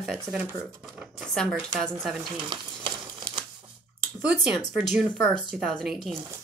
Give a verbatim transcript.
benefits have been approved. December two thousand seventeen. Food stamps for June first, two thousand eighteen.